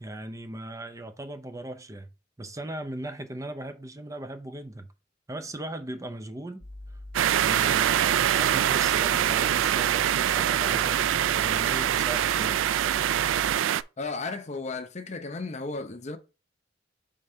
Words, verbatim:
يعني ما يعتبر ما بروحش يعني. بس انا من ناحيه ان انا بحب الجيم، لا بحبه جدا. بس الواحد بيبقى مشغول، وساعات بيكسل يعني، ساعات مش بفضى كتير عشان اروح الجيم، فاهمني؟ ساعات كده. اه عارف، هو الفكرة كمان ان هو زي